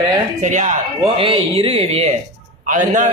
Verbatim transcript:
சரியா? ஏய் இரு, அது என்ன